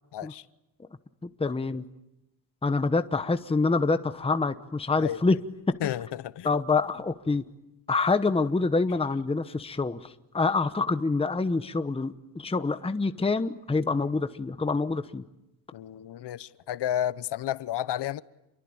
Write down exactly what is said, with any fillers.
عاش. تمام. انا بدات احس ان انا بدات افهمك، مش عارف ايوه. ليه. طب اوكي. حاجه موجوده دايما عندنا في الشغل، اعتقد ان اي شغل شغل اي كان هيبقى موجوده فيه، هتبقى موجوده فيه. ماشي، حاجة بنستعملها في القعاد عليها مثلا.